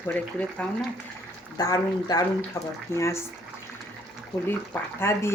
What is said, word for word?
করে করে খাও না, দারুণ দারুণ খাবার। পেঁয়াজ কলির পাতা দিয়ে